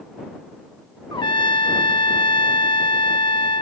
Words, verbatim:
(no speech)